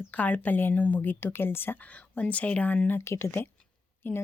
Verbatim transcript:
ಕಾಳು ಪಲ್ಯನೂ ಮುಗೀತು ಕೆಲಸ. ಒಂದು ಸೈಡ್ ಅನ್ನಕ್ಕಿಟ್ಟಿದೆ.